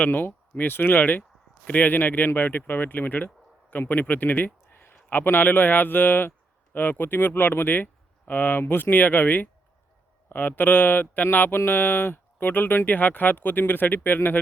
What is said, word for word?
Me Sunil Ade, क्रियाजन agree and biotech private limited company प्रतिनिधी. आपण आलेलो आहे आज कोथिंबीर प्लॉटमध्ये भुसणी या गावी. तर त्यांना आपण टोटल ट्वेंटी हा खात कोथिंबीरसाठी पेरण्यासाठी